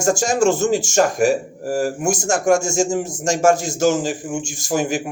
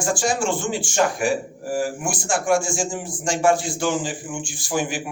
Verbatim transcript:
Zacząłem rozumieć szachy. Mój syn akurat jest jednym z najbardziej zdolnych ludzi w swoim wieku.